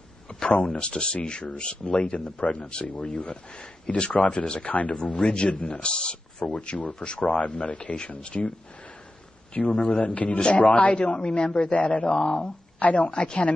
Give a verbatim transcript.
a proneness to seizures late in the pregnancy, where you had, he describes it as a kind of rigidness for which you were prescribed medications. Do you do you remember that, and can you describe I it? I don't remember that at all. I don't. I can't